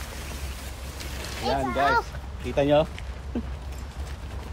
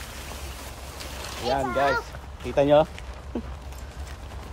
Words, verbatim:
Yan guys, kita nyo.